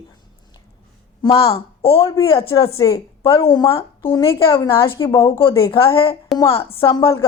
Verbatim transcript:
माँ और भी अचरज से, पर उमा तूने क्या अविनाश की बहू को देखा है? उमा संभल कर